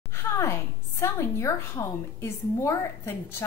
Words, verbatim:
Hi, selling your home is more than just